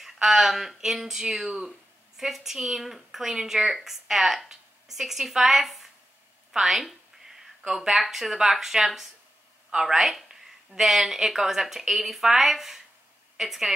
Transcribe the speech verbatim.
um, into fifteen clean and jerks at sixty-five, fine. Go back to the box jumps, all right. Then it goes up to eighty-five. It's going to